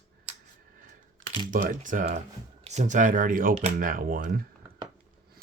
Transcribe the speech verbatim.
But uh, since I had already opened that one,